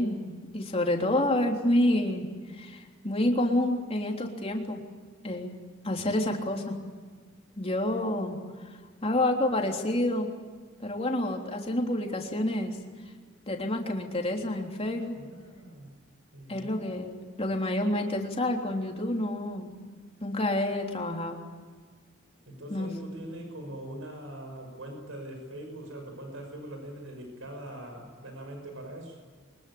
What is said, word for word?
y sobre todo es muy, muy común en estos tiempos eh, hacer esas cosas. Yo hago algo parecido, pero bueno, haciendo publicaciones de temas que me interesan en Facebook es lo que, lo que mayormente, tú sabes, con YouTube no, nunca he trabajado. Entonces no, no tienes como una cuenta de Facebook, o sea, tu cuenta de Facebook la tienes dedicada plenamente para eso.